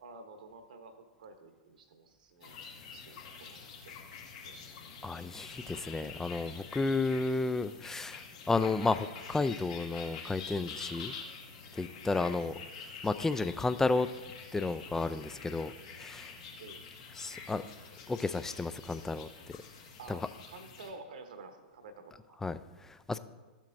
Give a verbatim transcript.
あ、いいですね。あの、僕、あの、まあ、北海道の回転寿司って言ったら、あの、まあ、近所にカンタロウってのがあるんですけど、すあ、オーケーさん知ってますカンタロウって？多分は、はい。あ